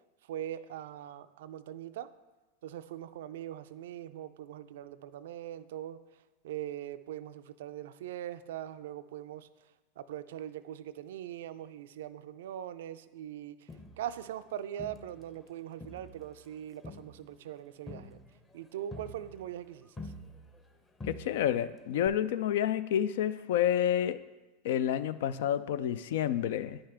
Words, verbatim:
fue a, a Montañita. Entonces fuimos con amigos así mismo, pudimos alquilar un departamento, eh, pudimos disfrutar de las fiestas, luego pudimos aprovechar el jacuzzi que teníamos y hacíamos reuniones y casi hacíamos parrillada, pero no lo pudimos al final, pero sí la pasamos súper chévere en ese viaje. ¿Y tú cuál fue el último viaje que hiciste? Qué chévere. Yo el último viaje que hice fue el año pasado por diciembre.